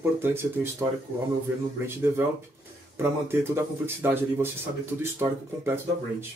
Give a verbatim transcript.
É importante você ter um histórico, ao meu ver, no Branch Develop, para manter toda a complexidade ali, você saber todo o histórico completo da branch.